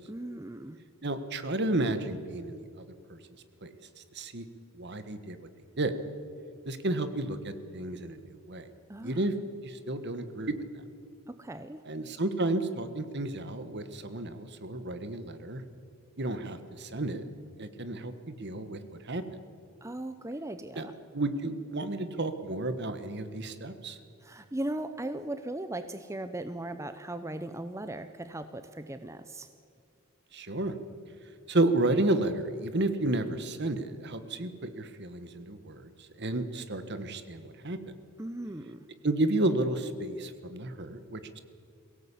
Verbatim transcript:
Mm. Now, try to imagine being in the other person's place to see why they did what they did. This can help you look at things in a new way, even if Oh, you still don't agree with them. okay. And sometimes talking things out with someone else or writing a letter, you don't have to send it. It can help you deal with what happened. Oh, great Now, idea. would you want me to talk more about any of these steps? You know, I would really like to hear a bit more about how writing a letter could help with forgiveness. Sure. So, writing a letter, even if you never send it, helps you put your feelings into words and start to understand what happened. Mm. It can give you a little space from the hurt, which